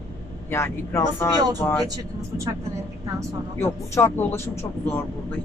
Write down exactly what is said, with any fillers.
Yani ikramlar var. Nasıl bir yolculuk var. geçirdiniz uçaktan indikten sonra? Yok, uçakla ulaşım çok zor burada.